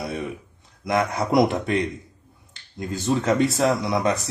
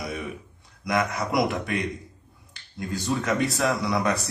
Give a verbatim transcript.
wewe. Na hakuna utapeli. Ni vizuri kabisa, na namba